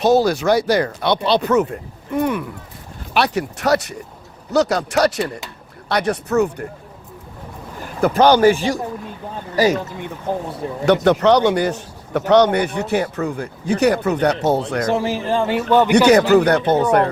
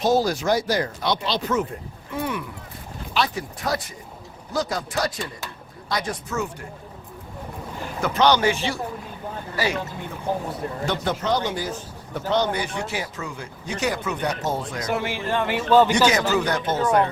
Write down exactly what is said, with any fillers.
Hole is right there. I'll, I'll prove it. Mm, I can touch it. Look, I'm touching it. I just proved it. The problem is you. Hey, the the problem is the problem is you can't prove it. You can't prove that pole's there. So I mean, I mean, well, because you can't prove that pole's there.